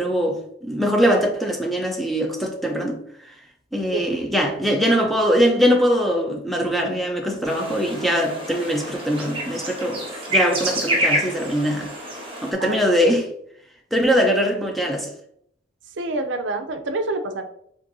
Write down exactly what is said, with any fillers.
luego mejor levantarte en las mañanas y acostarte temprano. Eh, ya, ya, ya no me puedo, ya, ya no puedo madrugar, ya me cuesta trabajo y ya también me despierto temprano. Me despierto ya automáticamente a las seis de la mañana. Aunque termino de, termino de agarrar ritmo ya a las seis. Sí, es verdad. También suele pasar.